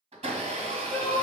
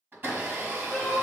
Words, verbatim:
(no speech)